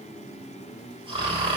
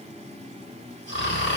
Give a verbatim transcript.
(no speech)